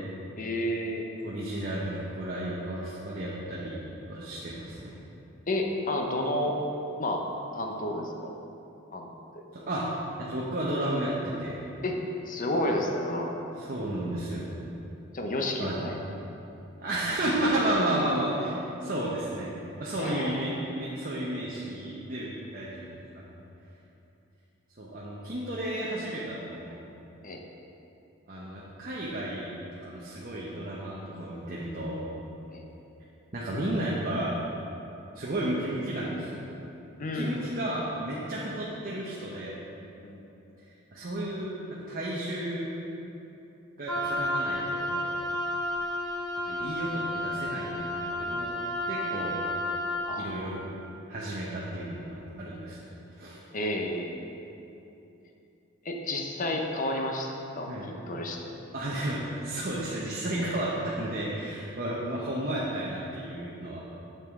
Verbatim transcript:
へえ。オリジナルのドライバースとかでやったりはしてますね。え、あの、どの、まあ、担当ですか？バンドって。あ、えっと、僕はドラムやってて、え、すごいですね、ドラム。そうなんですよ。じゃあ、ヨシキみたいな。あ、まあまあまあまあまあ、そうですね。そういうイメ、イメ、そういうイメージで大丈夫です。あの、そう、あの、筋トレ始めたのも、ええ、あの、やっぱ海外とかのすごいドラマーとか見てると、ええ。なんかみんなやっぱ、すごいムキムキなんですよ。ムキムうん。キがめっちゃ太ってる人で、うん。そういう、なんか体重がやっぱ絡まないと、なんかいい音って出せないなって思って、こう、いろいあ、ろ始めたっていうのがあるんですね。ええ、え、実際変わりましたはい。筋トレして？あ、でも、そうですね。実際変わったんで、まあ、まあ、ほんまやったんやなっていうのは